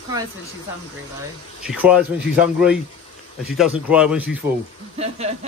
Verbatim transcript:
Cries when she's hungry though. She cries when she's hungry and she doesn't cry when she's full.